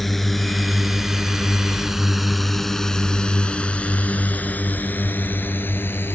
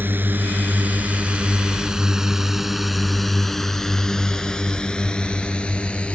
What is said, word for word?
(no speech)